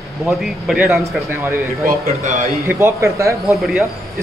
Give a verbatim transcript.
बहुत ही बढ़िया डांस करते हैं हमारे। हिप हॉप करता है, हिप हॉप करता है बहुत बढ़िया।